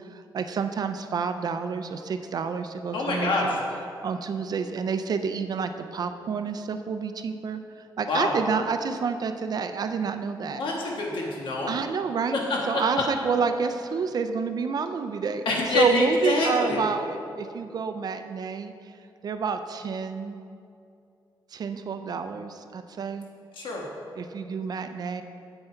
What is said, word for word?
like, sometimes five dollars or six dollars to go Oh to my movies gosh. on Tuesdays, and they said that even, like, the popcorn and stuff will be cheaper. Like, I did Wow. not I just learned that today. I did not know that. Well, that's a good thing to know. I know, right? So I was like, "Well, I guess Tuesday is gonna be my movie day." So E movies are exactly. about if you go matinee, they're about ten ten, twelve dollars, I'd say, Sure. if you do matinee.